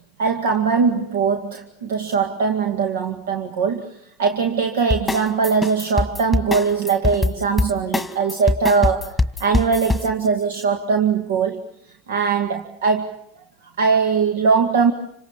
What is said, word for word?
I'll combine both the short term and the long term goal. I can take an example as a short term goal is like a exams only. I'll set a annual exams as a short term goal, and I I long term